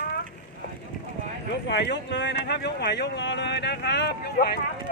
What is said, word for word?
ยกไหวยกเลยนะครับยกไหวยกรอเลยนะครับยกไหว